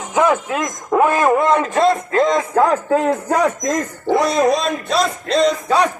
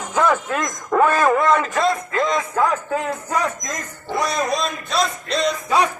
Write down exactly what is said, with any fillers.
Justice, we want justice. Justice, justice, we want justice. Justice.